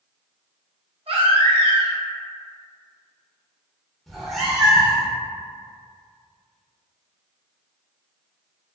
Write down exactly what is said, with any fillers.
(no speech)